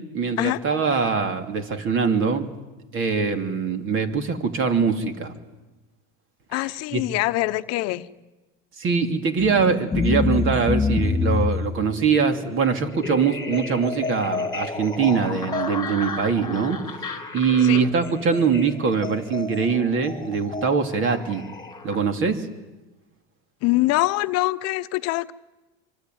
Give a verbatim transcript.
Mientras Ajá. estaba desayunando, eh, me puse a escuchar música. Ah, sí, Y- a ver, ¿de qué? sí, y te quería, te quería preguntar a ver si lo, lo conocías. Bueno, yo escucho mu- mucha música argentina de, de- de mi país, ¿no? Y Sí. estaba escuchando un disco que me parece increíble de Gustavo Cerati. ¿Lo conoces? No, nunca he escuchado.